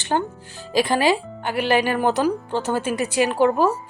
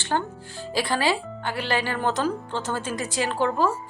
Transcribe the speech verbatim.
আসলাম। এখানে আগের লাইনের মতন প্রথমে তিনটে চেন করব,